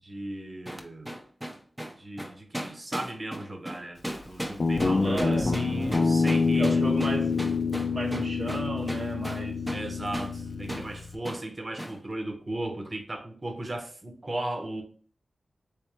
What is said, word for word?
de, de, de quem sabe mesmo jogar, né? Um jogo bem malandro, assim, sem ritmo. É um jogo mais, mais no chão, né? Mais... Exato. Tem que ter mais força, tem que ter mais controle do corpo, tem que estar com o corpo já... O core, o